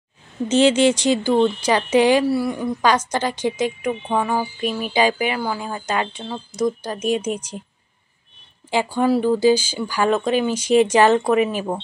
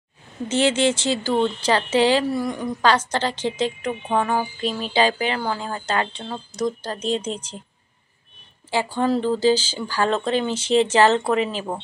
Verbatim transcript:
দিয়ে দিয়েছি দুধ, যাতে পাস্তাটা খেতে একটু ঘন ক্রিমি টাইপের মনে হয়, তার জন্য দুধটা দিয়ে দিয়েছি। এখন দুধে ভালো করে মিশিয়ে জাল করে নেব।